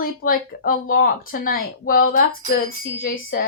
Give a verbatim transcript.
Sleep like a log tonight. Well, that's good, C J said.